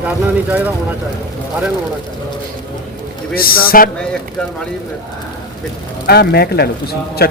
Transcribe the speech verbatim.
ਕਰਨਾ ਨਹੀਂ ਚਾਹੀਦਾ, ਹੋਣਾ ਚਾਹੀਦਾ, ਸਾਰਿਆਂ ਨੂੰ ਹੋਣਾ ਚਾਹੀਦਾ। ਜਿਵੇਂ ਮੈਂ ਇੱਕ ਗੱਲ ਮਾੜੀ ਆ ਮੈਕ ਲੈ ਲਓ ਤੁਸੀਂ।